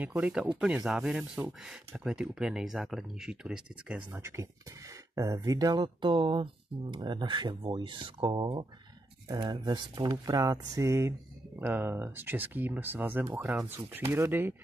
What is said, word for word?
Několika úplně závěrem jsou takové ty úplně nejzákladnější turistické značky. Vydalo to naše vojsko ve spolupráci s Českým svazem ochránců přírody